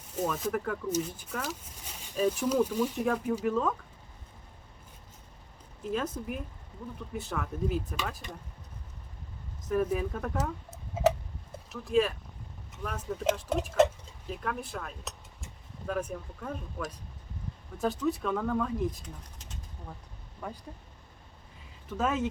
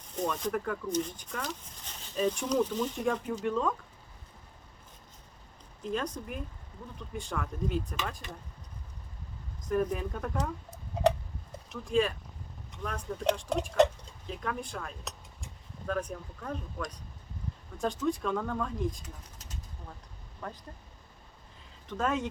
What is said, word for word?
О, це така кружечка. Чому? Тому що я п'ю білок, і я собі буду тут мішати. Дивіться, бачите? Серединка така. Тут є, власне, така штучка, яка мішає. Зараз я вам покажу. Ось. Оця штучка, вона намагнічена. От. Бачите? Туди